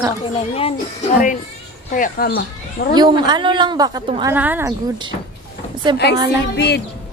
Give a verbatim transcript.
Okay na yan. Marin, kaya kama. Yung ano lang ba katong ana-ana good. Kasi pangalan.